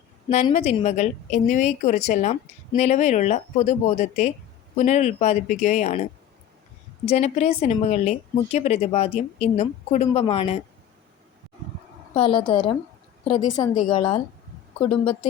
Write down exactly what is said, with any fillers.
നന്മ തിന്മകൾ എന്നിവയെക്കുറിച്ചെല്ലാം നിലവിലുള്ള പൊതുബോധത്തെ പുനരുൽപ്പാദിപ്പിക്കുകയാണ്. ജനപ്രിയ സിനിമകളിലെ മുഖ്യ പ്രതിപാദ്യം ഇന്നും കുടുംബമാണ്. പലതരം പ്രതിസന്ധികളാൽ കുടുംബത്തിൽ